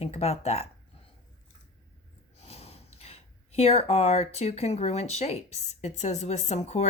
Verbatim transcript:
Think about that. Here are two congruent shapes. It says with some core